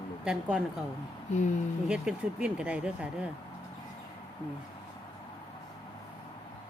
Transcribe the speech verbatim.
จันก้อนเขาอืมเฮ็ดเป็นชุดวิ่นก็ได้เด้อค่ะเด้อนี่